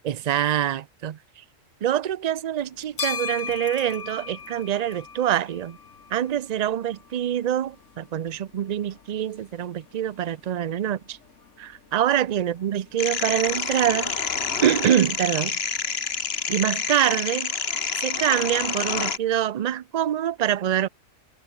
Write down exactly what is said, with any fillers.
Exacto. Lo otro que hacen las chicas durante el evento es cambiar el vestuario. Antes era un vestido, para cuando yo cumplí mis quince, era un vestido para toda la noche. Ahora tienen un vestido para la entrada, perdón, y más tarde se cambian por un vestido más cómodo para poder